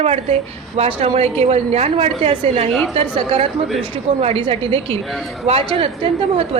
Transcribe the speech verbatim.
वाढते. वाचनामुळे केवळ ज्ञान वाढते असे नाही, तर सकारात्मक दृष्टिकोन वाढीसाठी देखील वाचन अत्यंत महत्त्वाचे